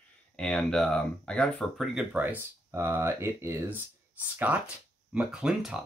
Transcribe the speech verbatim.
And um, I got it for a pretty good price. Uh, it is Scott McClintock.